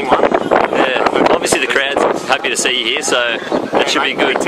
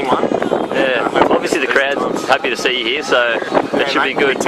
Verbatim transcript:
One. Yeah, obviously the crowd's happy to see you here, so that should be good.